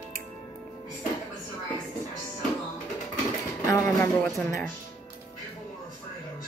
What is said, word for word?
I don't remember what's in there.